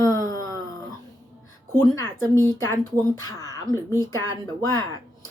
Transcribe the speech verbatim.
เออคุณอาจจะมีการทวงถามหรือมีการแบบว่า